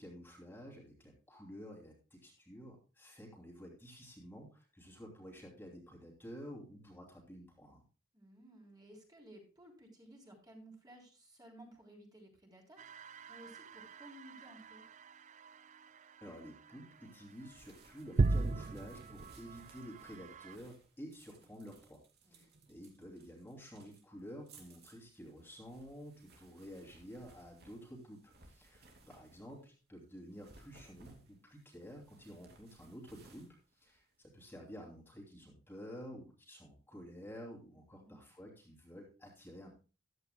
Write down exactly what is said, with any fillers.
camouflage, avec la couleur et la texture, fait qu'on les voit difficilement, que ce soit pour échapper à des prédateurs ou pour attraper une proie. Hmm, et est-ce que les poulpes utilisent leur camouflage seulement pour éviter les prédateurs ou aussi pour communiquer entre eux? Alors les poulpes utilisent surtout leur camouflage pour éviter les prédateurs et surprendre leur proie. Et ils peuvent également changer de couleur pour montrer ce qu'ils ressentent ou pour réagir à d'autres poulpes. Par exemple, ils peuvent devenir plus sombres ou plus clairs quand ils rencontrent un autre poulpe. Ça peut servir à montrer qu'ils ont peur ou qu'ils sont en colère ou encore parfois qu'ils veulent attirer un